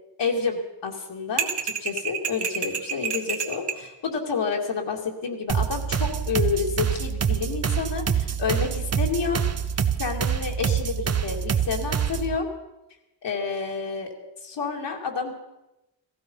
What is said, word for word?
Evrim aslında Türkçesi. Öyle çevirmişler. İngilizcesi o. Bu da tam olarak sana bahsettiğim gibi adam çok e, zeki bir bilim insanı. Ölmek istemiyor. Kendini eşiyle birlikte bilgisayarına aktarıyor. Ee, sonra adam